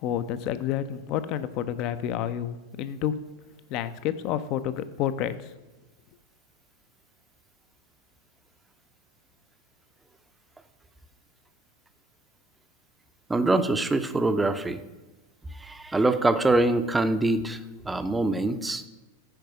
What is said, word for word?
Oh, that's exciting. What kind of photography are you into? Landscapes or photo portraits? I'm drawn to street photography. I love capturing candid uh, moments.